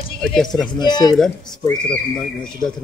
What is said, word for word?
herkes tarafından sevilen, spor tarafından yöneticiler tarafından